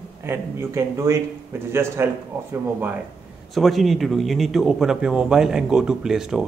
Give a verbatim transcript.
and you can do it with the just help of your mobile. So what you need to do, you need to open up your mobile and go to Play Store.